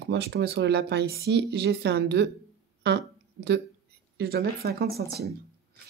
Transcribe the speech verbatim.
Donc moi je suis tombée sur le lapin ici, j'ai fait un deux, un, deux, et je dois mettre cinquante centimes.